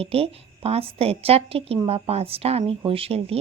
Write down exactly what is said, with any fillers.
কেটে পাঁচ চারটে কিংবা পাঁচটা আমি হুইসেল দিয়ে